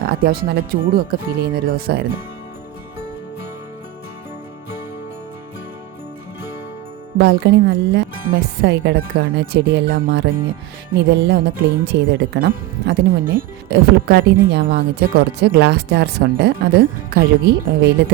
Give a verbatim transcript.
അത്യാവശ്യം നല്ല ചൂടും ഒക്കെ ഫീൽ ചെയ്യുന്നൊരു ദിവസമായിരുന്നു. ബാൽക്കണി നല്ല മെസ്സായി കിടക്കുകയാണ്, ചെടിയെല്ലാം മറിഞ്ഞ്. ഇനി ഇതെല്ലാം ഒന്ന് ക്ലീൻ ചെയ്തെടുക്കണം. അതിനു മുന്നേ ഫ്ലിപ്കാർട്ടിൽ നിന്ന് ഞാൻ വാങ്ങിച്ച കുറച്ച് ഗ്ലാസ് ജാർസ് ഉണ്ട്. അത് കഴുകി വെയിലത്ത്